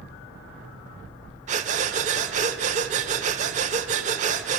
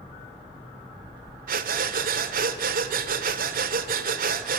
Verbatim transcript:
(no speech)